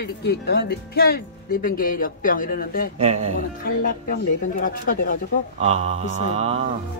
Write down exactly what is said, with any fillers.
이렇게 어, 피알 내변계 역병 이러는데 네, 이거는 탈락병 내변계가 추가돼가지고 아 비싸요.